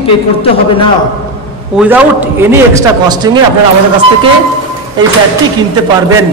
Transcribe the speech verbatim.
Pay করতে হবে না। উইদাউট এনি এক্সট্রা কস্টিংয়ে আপনারা আমাদের কাছ থেকে এই প্যাডটি কিনতে পারবেন।